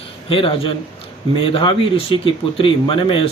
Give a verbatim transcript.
हे राजन, मेधावी ऋषि की पुत्री मन में